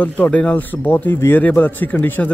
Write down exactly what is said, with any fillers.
ਤੁਹਾਡੇ ਨਾਲ ਬਹੁਤ ਹੀ ਵੇਅਰੇਬਲ ਅੱਛੀ ਕੰਡੀਸ਼ਨ